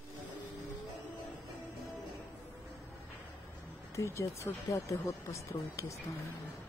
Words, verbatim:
тысяча девятьсот пятый год постройки, становится.